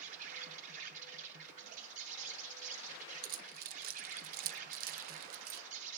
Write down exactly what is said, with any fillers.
(no speech)